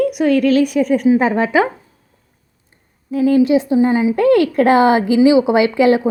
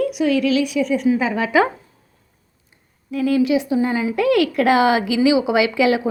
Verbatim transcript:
so ఈ release చేసేసిన తర్వాత నేనేం చేస్తున్నానంటే ఇక్కడ గిన్నె ఒకవైపుకి వెళ్ళకుండా